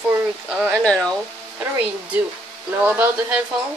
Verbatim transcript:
For, uh, I don't know. I don't really do know about the headphones.